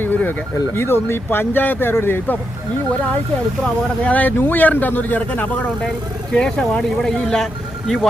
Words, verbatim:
ഇവരുമൊക്കെ ഇതൊന്നും ഈ പഞ്ചായത്തുകാരോട് ഇപ്പൊ ഈ ഒരാഴ്ചയാണ് ഇത്ര അപകടം. അതായത് ന്യൂ ഇയറിന്റെ അന്നൊരു ചെറുക്കൻ അപകടം ഉണ്ടായതിന് ശേഷമാണ് ഇവിടെ ഈ ഈ